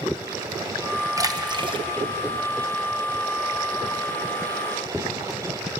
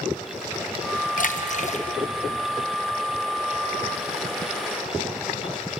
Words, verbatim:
(no speech)